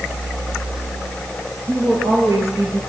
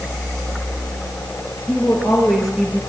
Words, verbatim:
You will always be